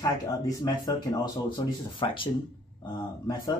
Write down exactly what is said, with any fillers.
fact, uh, this method can also, so this is a fraction uh, method.